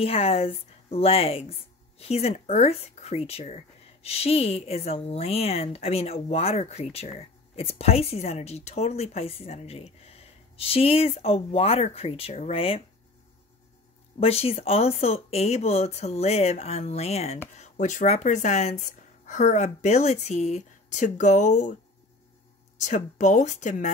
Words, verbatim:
He has legs. He's an earth creature. She is a land, I mean, a water creature. It's Pisces energy, totally Pisces energy. She's a water creature, right? But she's also able to live on land, which represents her ability to go to both dimensions.